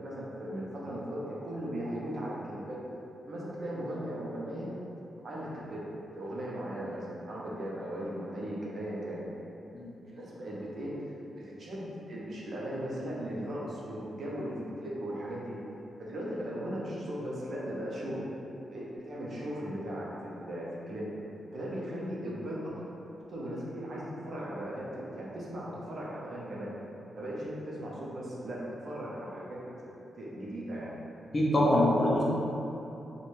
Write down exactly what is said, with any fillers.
مثلًا في الفترة اللي فاتت كان كله بيحاول يتعلم كلمات، مثلًا تلاقي مغني أو مغنية علّق كلمات في أغنية معيّنة مثلًا عمرو دياب أو أي م أي ك أيًا كان. مم. الناس بقت بت إيه، بتتشد مش للأغاني بس لأ للرقص والجو اللي في الكليب والحاجات دي. فدلوقتي بقى الغنى مش صوت بس لأ ده بقى شو، بقيت بتعمل شو في البتاع في ال- في الكليب. فده بيخلي إقبال أكتر وناس كتير عايزة تتفرج على أغاني ت- يعني تسمع وتتفرج على الأغاني كمان. ما بقتش أنت تسمع صوت بس لأ تتفرج على حاجات ت- جديدة يعني. اكيد طبعا. وانا بص